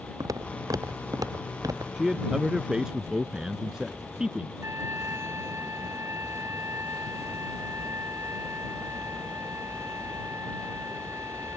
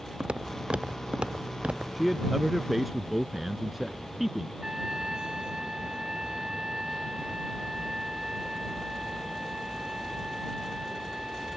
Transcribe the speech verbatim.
She had covered her face with both hands and sat peeping.